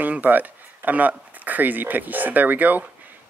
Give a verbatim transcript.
but I'm not crazy picky. So there we go.